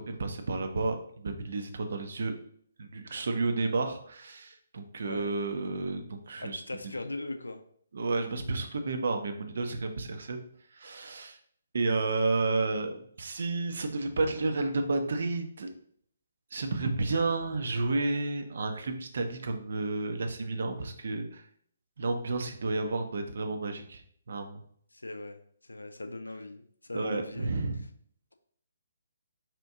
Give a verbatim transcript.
est passé par là-bas. Il m'a mis les étoiles dans les yeux, lui- que ce soit lui ou Neymar. Donc, euh, donc je Ah, me tu suis dit, t'inspires de eux, quoi. ouais, je m'inspire surtout de Neymar, mais mon idole c'est quand même C R sept. Et euh, si ça devait pas être le Real de Madrid, j'aimerais bien jouer à un club d'Italie comme euh, l'A C Milan parce que l'ambiance qu'il doit y avoir doit être vraiment magique. Vraiment. C'est vrai, c'est vrai, ça donne envie. Ça donne Ouais. envie.